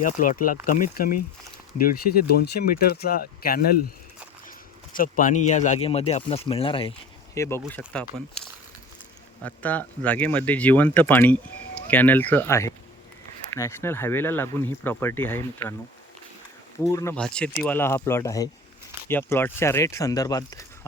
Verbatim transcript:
या प्लॉटला कमीत कमी दीडशे ते दोनशे मीटरचा कॅनलचं पाणी या जागेमध्ये आपणास मिळणार आहे. हे बघू शकता आपण. आता जागेमध्ये जिवंत पाणी कॅनलचं आहे. नॅशनल हायवेला लागून ही प्रॉपर्टी आहे मित्रांनो. पूर्ण भातशेतीवाला हा प्लॉट आहे. या प्लॉटच्या रेट संदर्भात